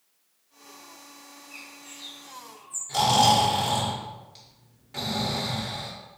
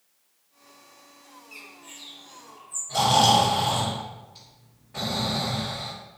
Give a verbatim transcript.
(no speech)